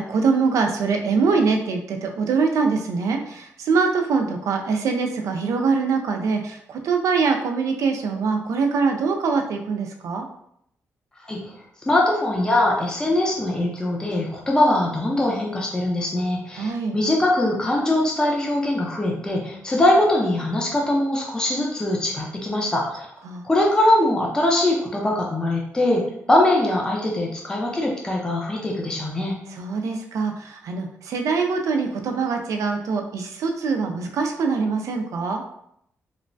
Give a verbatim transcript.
子供がそれエモいねって言ってて驚いたんですね。スマートフォンとか エスエヌエス が広がる中で、言葉やコミュニケーションはこれからどう変わっていくんですか？はい。スマートフォンや エスエヌエス の影響で言葉はどんどん変化しているんですね。はい。短く感情を伝える表現が増えて、世代ごとに話し方も少しずつ違ってきました。これからも新しい言葉が生まれて、場面や相手で使い分ける機会が増えていくでしょうね。そうですか。あの世代ごとに言葉が違うと意思疎通が難しくなりませんか？